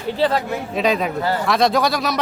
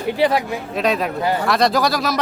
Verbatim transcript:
এটাই থাকবে, এটাই থাকবে। আচ্ছা, যোগাযোগ নাম্বার